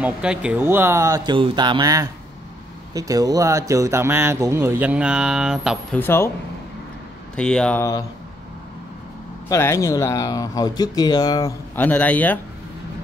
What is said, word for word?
Một cái kiểu uh, trừ tà ma, cái kiểu uh, trừ tà ma của người dân uh, tộc thiểu số. Thì uh, có lẽ như là hồi trước kia uh, ở nơi đây á,